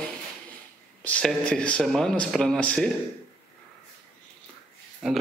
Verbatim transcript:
sete semanas para nascer.